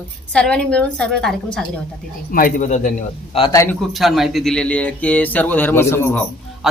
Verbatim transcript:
सर्वांनी मिळून सर्व कार्यक्रम साजरे होतात तिथे. माहितीबद्दल धन्यवाद. ताईंनी खूप छान माहिती दिलेली आहे की सर्व धर्म समभाव